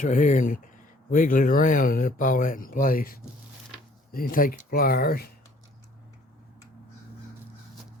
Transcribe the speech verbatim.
right here and wiggle it around and it'll fall that in place. Then you take your pliers